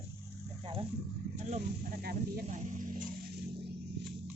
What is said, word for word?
อากาศมันลมอากาศมันดีจังหน่อย